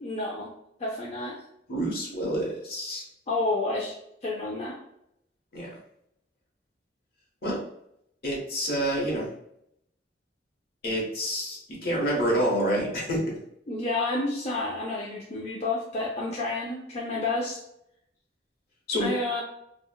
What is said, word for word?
No, definitely not. Bruce Willis. Oh, I should have known that. Yeah. Well, it's, uh, you know, it's, you can't remember it all, right? Yeah, I'm just not, I'm not a huge movie buff, but I'm trying, trying my best. So, I, uh,